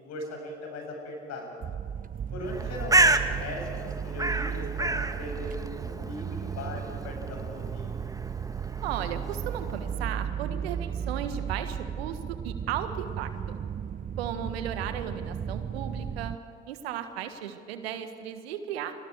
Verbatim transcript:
O orçamento é mais apertado. Por onde geralmente e bairro perto da rodovia. Olha, costumam começar por intervenções de baixo custo e alto impacto, como melhorar a iluminação pública, instalar faixas de pedestres e criar